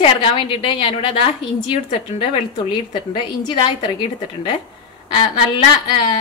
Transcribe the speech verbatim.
ചേർക്കാൻ വേണ്ടിയിട്ട് ഞാനിവിടെ ഇതാ ഇഞ്ചി എടുത്തിട്ടുണ്ട്, വെളുത്തുള്ളി എടുത്തിട്ടുണ്ട്. ഇഞ്ചി ഇതാ ഇത്രയ്ക്ക് എടുത്തിട്ടുണ്ട്. നല്ല